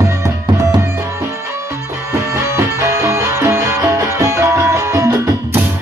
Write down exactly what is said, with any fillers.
(no speech)